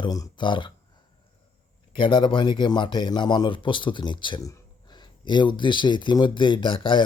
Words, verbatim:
তার ক্যাডার বাহিনীকে মাঠে নামানোর প্রস্তুতি নিচ্ছেন। এ উদ্দেশ্যে ইতিমধ্যেই ঢাকায়